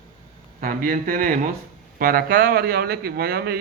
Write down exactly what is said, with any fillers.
También tenemos, para cada variable que vaya a medir,